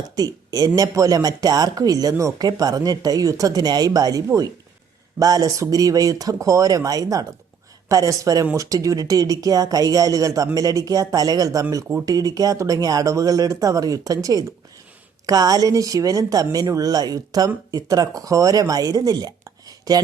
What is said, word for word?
ശക്തി എന്നെപ്പോലെ മറ്റാർക്കും ഇല്ലെന്നും ഒക്കെ പറഞ്ഞിട്ട് യുദ്ധത്തിനായി ബാലി പോയി. ബാലസുഗ്രീവ യുദ്ധം ഘോരമായി നടന്നു. പരസ്പരം മുഷ്ടി ചുരുട്ടി ഇടിക്കുക, കൈകാലുകൾ തമ്മിലടിക്കുക, തലകൾ തമ്മിൽ കൂട്ടിയിടിക്കുക തുടങ്ങിയ അടവുകളെടുത്ത് അവർ യുദ്ധം ചെയ്തു. കാലനും ശിവനും തമ്മിലുള്ള യുദ്ധം ഇത്ര ഘോരമായിരുന്നില്ല.